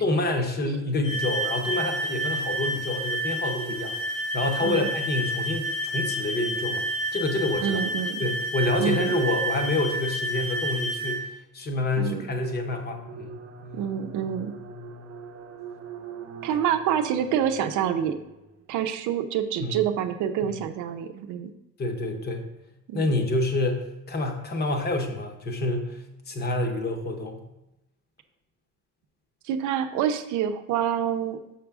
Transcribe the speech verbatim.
动漫是一个宇宙，然后动漫它也分了好多宇宙，那个编号都不一样。然后他为了拍电影重新重启了一个宇宙嘛，这个这个我知道，嗯、对我了解，但是我我还没有这个时间和动力去去慢慢去看这些漫画。嗯嗯嗯，看漫画其实更有想象力，看书就纸质的话，你会更有想象力。嗯，对对对，那你就是看漫看漫画还有什么？就是其他的娱乐活动？其他我喜欢。